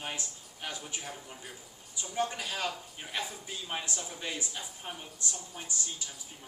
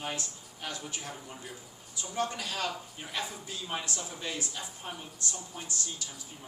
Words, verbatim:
nice as what you have in one variable. So I'm not going to have, you know, f of b minus f of a is f prime of some point c times b minus